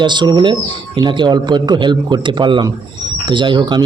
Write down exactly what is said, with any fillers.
আসছিল বলে এনাকে অল্প একটু হেল্প করতে পারলাম। তো যাই হোক, আমি